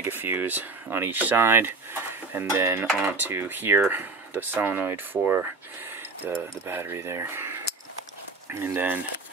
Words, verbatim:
a fuse on each side, and then onto here, the solenoid for the, the battery there. And then